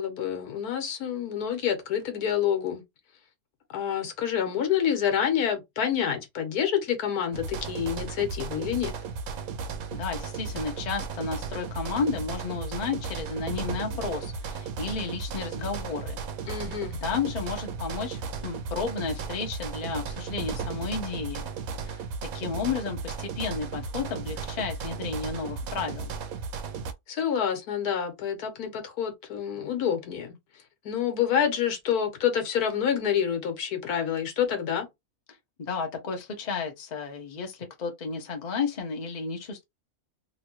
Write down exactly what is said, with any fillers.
бы, у нас э, многие открыты к диалогу. А скажи, а можно ли заранее понять, поддержит ли команда такие инициативы или нет? Да, действительно, часто настрой команды можно узнать через анонимный опрос или личные разговоры. Мгм. Также может помочь м, пробная встреча для обсуждения самой идеи. Таким образом, постепенный подход облегчает внедрение новых правил. Согласна, да, поэтапный подход м, удобнее. Но бывает же, что кто-то все равно игнорирует общие правила, и что тогда? Да, такое случается, если кто-то не согласен или не чувствует